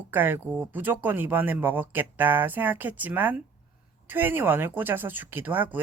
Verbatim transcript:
깔고 무조건 이번엔 먹었겠다 생각했지만 이십일을 꽂아서 죽기도 하고요.